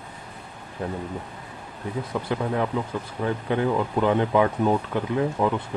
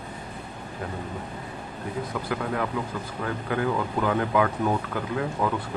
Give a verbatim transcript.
Channel में। ठीक है, सबसे पहले आप लोग सब्सक्राइब करें और पुराने पार्ट नोट कर लें और उसके